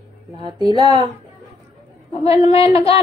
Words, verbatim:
Lahati lang. May, may nag